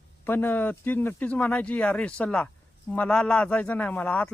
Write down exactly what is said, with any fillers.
पण ती नक्कीच म्हणायची या रेसला मला लाजायचं नाही, मला हात